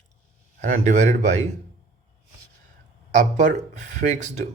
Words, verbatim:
है ना, divided by upper fixed